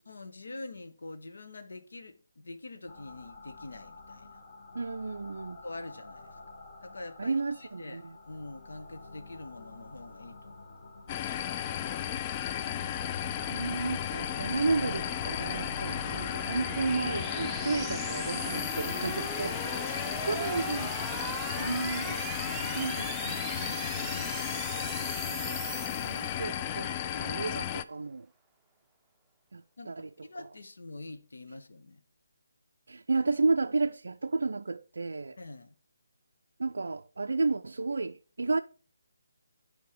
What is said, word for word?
もう自由にこう自分ができるできる時にできないみたいなうんうんこうあるじゃないですか。だからやっぱり一ありますよ人で、ね。うん、完結できるものの方がいいと思そうなんですよね。本当に一軒家にこもってる人って、そうですね。そうですよね。なんかヨガとかもやっう。なんかたりとピラティか。スもいいって言いますよね。ね、私まだピラティスやったことなくって、ええ。なんかあれでもすごい意外